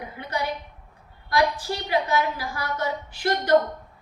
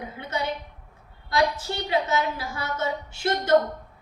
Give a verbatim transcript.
ग्रहण करें। अच्छी प्रकार नहाकर शुद्ध हो